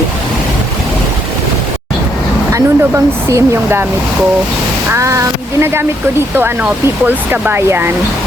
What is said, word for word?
Ano daw bang SIM yung gamit ko? Um, ginagamit ko dito, ano, People's Kabayan.